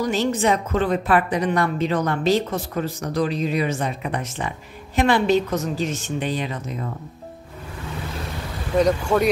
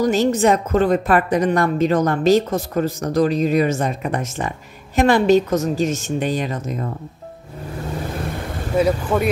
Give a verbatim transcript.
En güzel koru ve parklarından biri olan Beykoz Korusu'na doğru yürüyoruz arkadaşlar. Hemen Beykoz'un girişinde yer alıyor. Böyle koruyor.